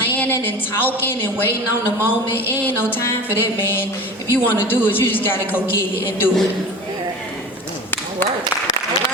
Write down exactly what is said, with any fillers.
planning and talking and waiting on the moment. It ain't no time for that, man. If you want to do it, you just got to go get it and do it. All right.